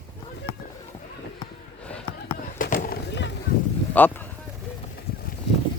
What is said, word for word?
Hop.